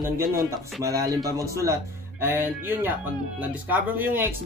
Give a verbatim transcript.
ng ganun, tapos malalim pa magsulat. And yun nga, pag na-discover ko yung X,